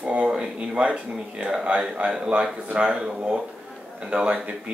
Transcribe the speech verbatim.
for inviting me here. I, I like Israel a lot, and I like the people.